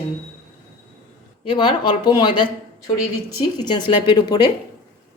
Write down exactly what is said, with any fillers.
এবার অল্প ময়দা ছড়িয়ে দিচ্ছি কিচেন স্ল্যাপের উপরে।